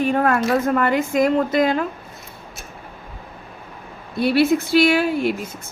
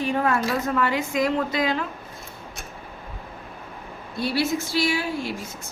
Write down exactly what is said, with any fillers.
तीनों एंगल्स हमारे सेम होते हैं ना, ये भी सिक्सटी है, ये भी सिक्सटी।